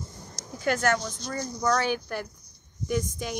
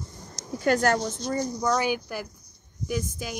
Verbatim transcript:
because I was really worried that this day